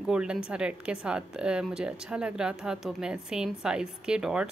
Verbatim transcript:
golden सा red के साथ मुझे अच्छा लग रहा था, तो मैं सेम साइज़ के डॉट्स